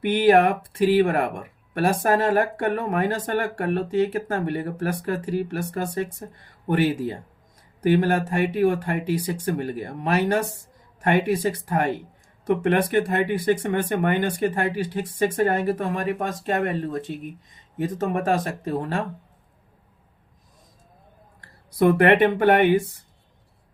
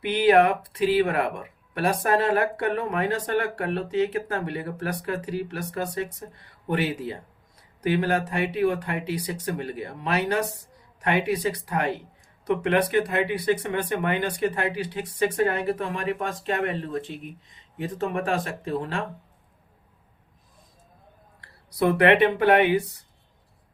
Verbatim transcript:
P of three बराबर, plus sign अलग कर लो माइनस अलग कर लो तो ये कितना मिलेगा, प्लस का थ्री प्लस का सिक्स और ये दिया तो ये मिला थर्टी और थर्टी सिक्स मिल गया, माइनस थर्टी सिक्स था ही तो प्लस के थर्टी सिक्स में से माइनस के थर्टी सिक्स जाएंगे तो हमारे पास क्या वैल्यू बचेगी, ये तो तुम बता सकते हो ना। So that implies